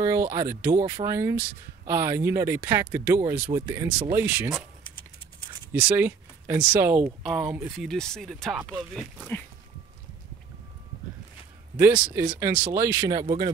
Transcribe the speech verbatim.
out of door frames. Uh, you know, they pack the doors with the insulation, you see? And so um, if you just see the top of it, this is insulation that we're going to